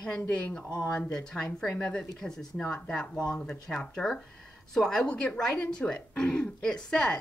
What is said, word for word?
depending on the time frame of it, because it's not that long of a chapter. So I will get right into it. It says,